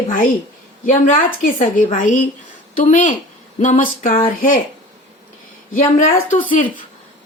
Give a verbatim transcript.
भाई, यमराज के सगे भाई, तुम्हें नमस्कार है। यमराज तो सिर्फ